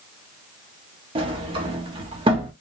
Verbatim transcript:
(no speech)